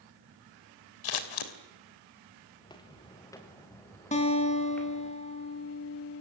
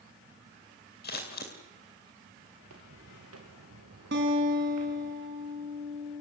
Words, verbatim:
(no speech)